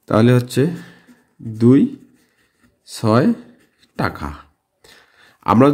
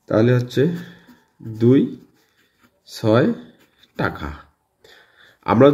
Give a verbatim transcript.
তাহলে হচ্ছে দুই ছয় টাকা। আমরা